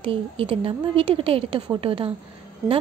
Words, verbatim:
இது நம்ம வீட்டுக்கிட்ட எடுத்த ஃபோட்டோ தான்.